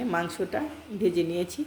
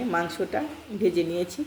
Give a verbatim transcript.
মাংসটা ভেজে নিয়েছি।